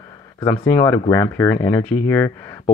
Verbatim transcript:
because I'm seeing a lot of grandparent energy here. But